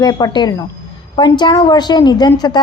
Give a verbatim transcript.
પટેલનો પંચાણું વર્ષે નિધન થતાં